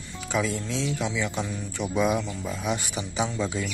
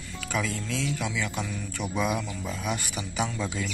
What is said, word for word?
Kali ini kami akan coba membahas tentang bagaimana